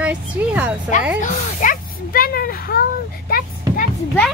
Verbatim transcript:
Nice tree house, right? That's, that's Ben and Howell. That's that's Ben.